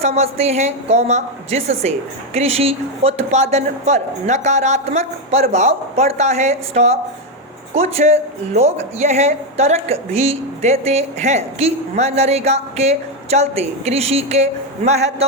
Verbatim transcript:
समझते हैं, कौमा जिससे कृषि उत्पादन पर नकारात्मक प्रभाव पड़ता है, स्टॉप। कुछ लोग यह तर्क भी देते हैं कि मनरेगा के चलते कृषि के महत्व